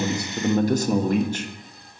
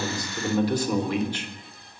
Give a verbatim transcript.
for the medicinal leech.